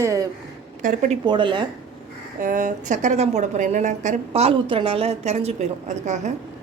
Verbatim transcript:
கருப்பட்டி போடலை, சர்க்கரை தான் போட போகிறேன். என்னென்னா கரு பால் ஊற்றுறனால தெரிஞ்சு போயிடும், அதுக்காக